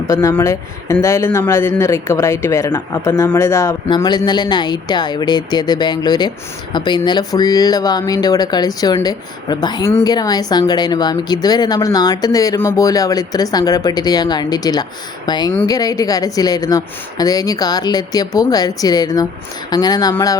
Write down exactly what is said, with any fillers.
അപ്പം നമ്മൾ എന്തായാലും നമ്മളതിൽ നിന്ന് റിക്കവറായിട്ട് വരണം. അപ്പം നമ്മളിതാ നമ്മൾ ഇന്നലെ നൈറ്റാണ് ഇവിടെ എത്തിയത് ബാംഗ്ലൂർ. അപ്പോൾ ഇന്നലെ ഫുള്ള് വാമീൻ്റെ കൂടെ കളിച്ചുകൊണ്ട് അവൾ ഭയങ്കരമായ സങ്കടമായിരുന്നു. വാമിക്ക് ഇതുവരെ നമ്മൾ നാട്ടിൽ നിന്ന് വരുമ്പോൾ പോലും അവൾ ഇത്ര സങ്കടപ്പെട്ടിട്ട് ഞാൻ കണ്ടിട്ടില്ല. ഭയങ്കരമായിട്ട് കരച്ചിലായിരുന്നു. അത് കഴിഞ്ഞ് കാറിലെത്തിയപ്പോഴും കരച്ചിലായിരുന്നു. അങ്ങനെ നമ്മൾ